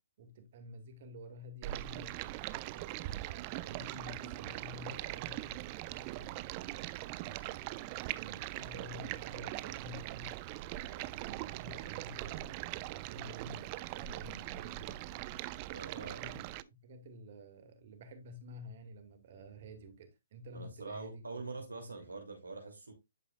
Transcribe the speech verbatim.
وبتبقى المزيكا اللي ورا هادية جدًا الحاجات ال اللي باحب أسمعها يعني لمّا أبقى هادي وكده، أنت أنا لمّا بتبقى الصراحة أو هادي أول مرّة أسمع أصلًا الحوار ده، الحوار حاسّه